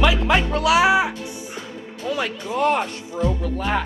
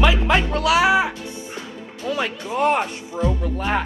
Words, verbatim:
Mike, Mike, relax! Oh my gosh, bro, relax.